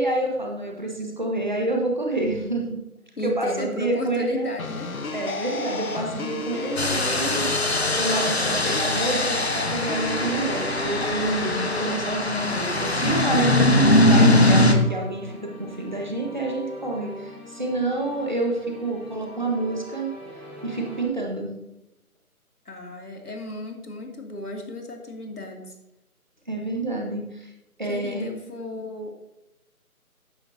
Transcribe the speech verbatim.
E aí eu falo: "Não, eu preciso correr", aí eu vou correr. Porque eu passo Entenda o por dia com ele no oportunidade, né. é verdade, eu passo o dia com ele no eu levo pra pegar coisa, pra pegar ele no colo. Eu começo a que alguém fica com o filho da gente, aí a gente corre. Senão eu fico coloco uma música e fico pintando. Ah, é é muito, muito boa as duas atividades. É verdade. Querida, eu Eh vou